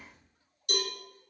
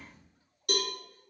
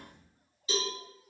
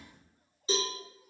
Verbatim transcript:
(no speech)